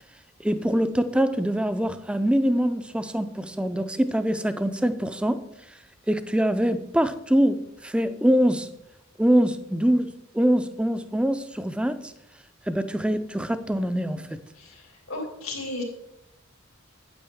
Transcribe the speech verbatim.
Et pour le total, tu devais avoir un minimum soixante pour cent. Donc, si tu avais cinquante-cinq pour cent et que tu avais partout fait onze, onze, douze, onze, onze, onze sur vingt, eh ben, tu, tu rates ton année en fait. Ok.